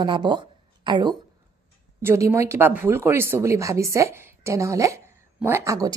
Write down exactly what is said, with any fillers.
জনাব আৰু যদি মই কিবা ভুল কৰিছো বুলি ভাবিছে তেনেহলে মই আগতে